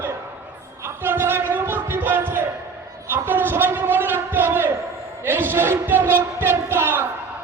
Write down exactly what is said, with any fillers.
আপনারা যারা এখানে উপস্থিত হয়েছে আপনাদের সবাইকে মনে রাখতে হবে এই শহীদদের রক্তের দাগ